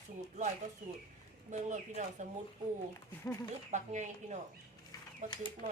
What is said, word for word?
สูตรลอยก็สูตรเบิ่งเลยพี่น้องสมุดปูตึ๊บปักไงพี่น้องก็ตึ๊บหน่อย